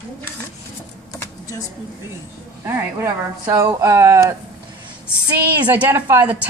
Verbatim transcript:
Just put B. All right, whatever. So uh, C is identify the type.